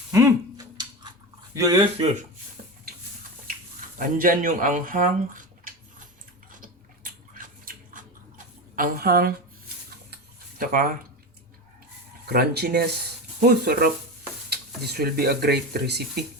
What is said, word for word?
Hmm, delicious. Andyan yung anghang. Anghang. Saka crunchiness. Oh, sarap. This will be a great recipe.